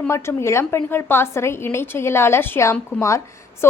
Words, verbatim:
மற்றும் இளம்பெண்கள் பாசறை இணைச் செயலாளர் ஷியாம்குமார்,